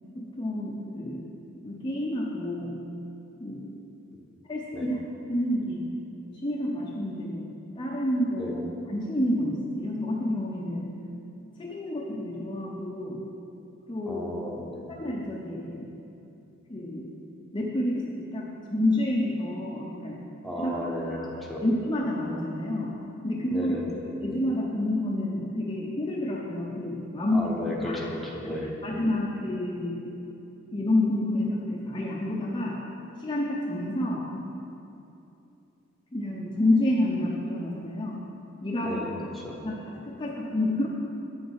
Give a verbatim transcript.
보통 그 게임하고 그 헬스 네. 하는 게 취미라고 하셨는데 다른 거 네. 관심 있는 거 있으세요? 저 같은 경우에는 책 읽는 것도 되게 좋아하고 또 아. 한 달 전에 그 넷플릭스 딱 전주행에서 아 네. 그쵸. 매 주마다 나오잖아요. 근데 그거를 네네. 매 주마다 보는 거는 되게 힘들더라고요. 그 아 네. 마무리가 그쵸, 그쵸. 네. 마지막 그 이게 너무 궁금해서 그래서 아예 안 보다가 시간 딱 정해서 그냥 정주행하는 거라고 일어나잖아요. 네네. 일하고 그쵸. 끝까지 다 보면 그렇